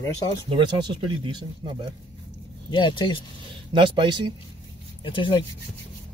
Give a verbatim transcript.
Red sauce? The red sauce is pretty decent. Not bad. Yeah, it tastes not spicy. It tastes like